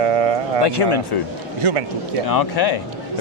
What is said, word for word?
Uh, like human uh, food? Human food, yeah. Okay.